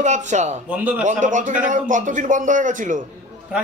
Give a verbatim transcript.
ব্যবসা বন্ধ কতদিন বন্ধ হয়ে গেছিল?